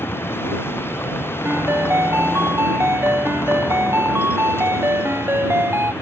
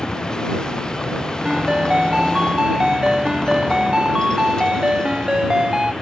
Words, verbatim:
(no speech)